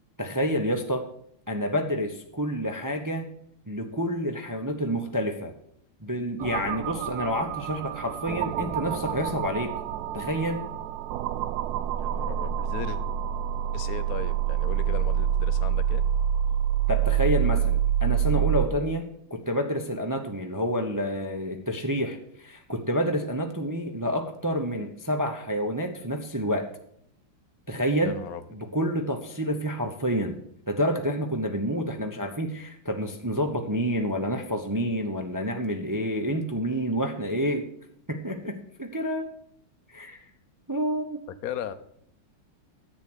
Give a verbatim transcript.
تخيل يا اسطى، انا بدرس كل حاجه لكل الحيوانات المختلفه. بال... يعني بص، انا لو قعدت اشرح لك حرفيا انت نفسك هيصعب عليك. تخيل. يا نهار ابيض، بتدرس ايه طيب؟ يعني قول لي كده المواد اللي بتدرسها عندك ايه؟ طب تخيل مثلا انا سنه اولى وتانية كنت بدرس الاناتومي اللي هو ال- التشريح. كنت بدرس اناتومي لاكتر من سبع حيوانات في نفس الوقت. يا تخيل. نهار ابيض. بكل تفصيله فيه حرفيا، لدرجه ان احنا كنا بنموت، احنا مش عارفين. طب نس- نظبط مين ولا نحفظ مين ولا نعمل ايه؟ انتوا مين واحنا ايه؟ فاكرها. آه. فاكرها.